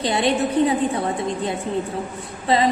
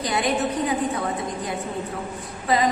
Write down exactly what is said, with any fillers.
ક્યારેય દુઃખી નથી થવાતું વિદ્યાર્થી મિત્રો, પણ